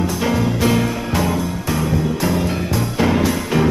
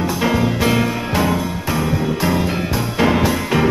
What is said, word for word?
(no speech)